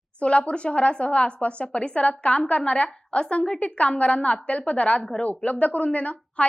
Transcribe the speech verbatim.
सोलापूर शहरासह आसपासच्या परिसरात काम करणाऱ्या असंघटित कामगारांना अत्यल्प दरात घरं उपलब्ध करून देणं हा